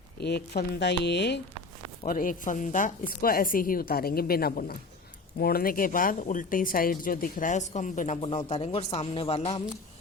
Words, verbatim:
एक फंदा ये और एक फंदा इसको ऐसे ही उतारेंगे बिना बुना। मोड़ने के बाद उल्टी साइड जो दिख रहा है उसको हम बिना बुना उतारेंगे और सामने वाला हम